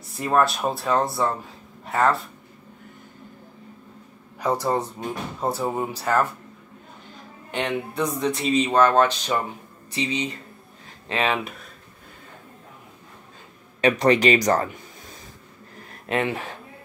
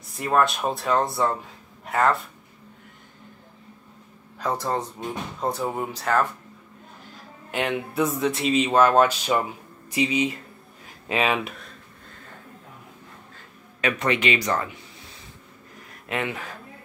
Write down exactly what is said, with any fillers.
Sea-Watch hotels um have hotels hotel rooms have, and this is the T V where I watch um T V and and play games on, and